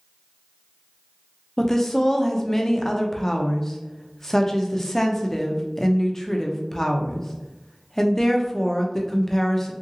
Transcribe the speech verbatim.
But the soul has many other powers, such as the sensitive and nutritive powers, and therefore the comparison